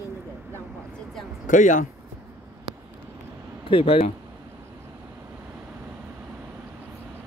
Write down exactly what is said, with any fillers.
那个浪花就这样子。可以啊，可以拍。